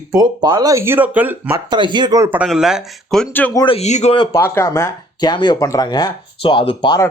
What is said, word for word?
இப்போ பல ஹீரோக்கள் மற்ற ஹீரோக்கள் படங்களில் கொஞ்சம் கூட ஈகோவை பார்க்காம கேமியோ பண்ணுறாங்க. ஸோ அது பாராட்ட